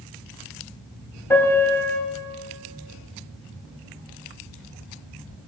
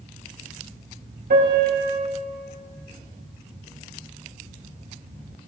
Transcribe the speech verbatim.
(no speech)